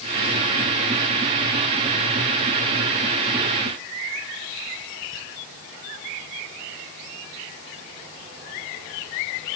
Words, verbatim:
(no speech)